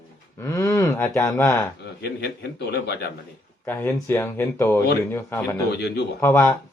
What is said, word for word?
อืมอาจารย์ว่าเออเห็นเห็นเห็นตัวแล้วบ่อาจารย์บัดนี้ก็เห็นเสียงเห็นตัวยืนอยู่ครับบัดนั้นเห็นตัวยืนอยู่บ่เพราะว่า